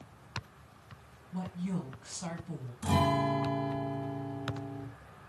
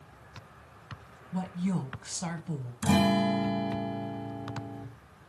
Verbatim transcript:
What yolks are for?